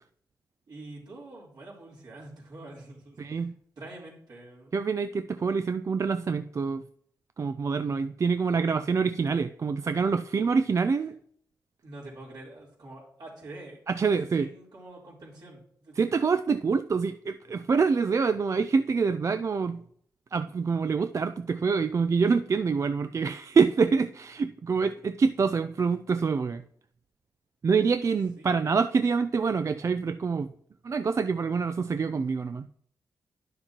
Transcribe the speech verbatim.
Y todo buena publicidad este juego, así, Sí. extrañamente. ¿Qué opináis que este juego le hicieron como un relanzamiento como moderno y tiene como las grabaciones originales? Como que sacaron los filmes originales No te puedo creer, como H D, H D, sí. sin como comprensión. Sí, este juego es de culto, sí. eh, eh, Fuera del deseo, como hay gente que de verdad como, a- como le gusta harto este juego y como que yo lo entiendo igual, porque como es, es chistoso, es un producto de su época. No diría que Sí. para nada objetivamente bueno, ¿cachai? Pero es como una cosa que por alguna razón se quedó conmigo nomás.